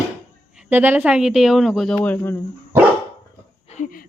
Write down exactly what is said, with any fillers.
दादाला सांगितले येऊ नको जवळ म्हणून.